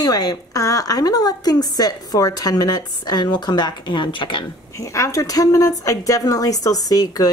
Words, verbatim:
Anyway, uh, I'm gonna let things sit for ten minutes and we'll come back and check in. Okay, after ten minutes, I definitely still see good